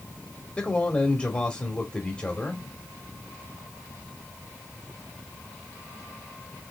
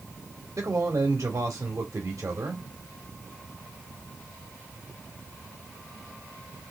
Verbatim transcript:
Bikawan and Javasan looked at each other.